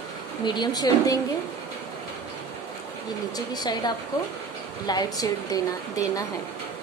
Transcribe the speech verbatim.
Medium shade देंगे। ये नीचे की साइड आपको लाइट शेड देना देना है।